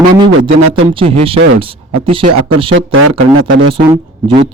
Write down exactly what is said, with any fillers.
नमामि वैद्यनाथमचे हे शर्ट्स अतिशय आकर्षक तयार करण्यात आले असून ज्योती